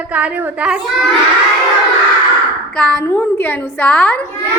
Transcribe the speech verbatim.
कार्य होता है कानून के अनुसार